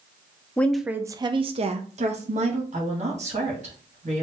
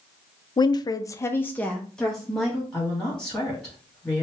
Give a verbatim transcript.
Winfried's heavy staff thrust mightily. I will not swear it.